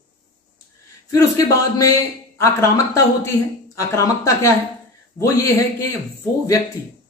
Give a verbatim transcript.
फिर उसके बाद में आक्रामकता होती है। आक्रामकता क्या है? वो ये है कि वो व्यक्ति